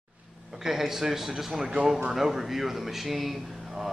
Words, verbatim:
Okay, hey Sue, so just want to go over an overview of the machine.